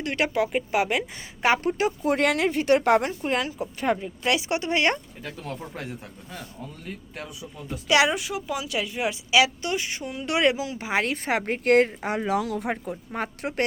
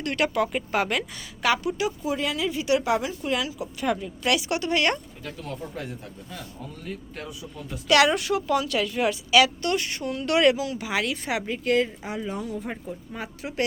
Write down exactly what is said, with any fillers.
দুইটা পকেট পাবেন, কাপড়টা কোরিয়ানের ভিতর পাবেন, কোরিয়ান ফ্যাব্রিক। প্রাইস কত ভাইয়া? এটা একদম অফার প্রাইসে থাকবে, হ্যাঁ, অনলি তেরোশো পঞ্চাশ তেরোশো পঞ্চাশ ভিউয়ার্স। এত সুন্দর এবং ভারী ফ্যাব্রিকের লং ওভারকোট মাত্র